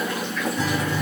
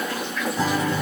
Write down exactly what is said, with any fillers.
(no speech)